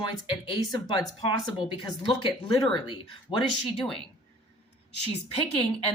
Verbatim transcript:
points and ace of buds possible, because look at literally, what is she doing? She's picking and